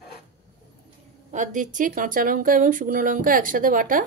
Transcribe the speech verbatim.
আর দিচ্ছি কাঁচা লঙ্কা এবং শুকনো লঙ্কা একসাথে বাটা।